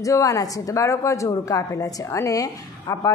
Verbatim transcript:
જોવાના છે। તો બાળકો જોડકા આપેલા છે અને આ